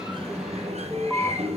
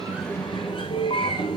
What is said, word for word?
(no speech)